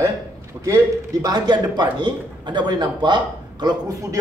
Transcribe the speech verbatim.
Eh, okey, di bahagian depan ni anda boleh nampak kalau kerusi dia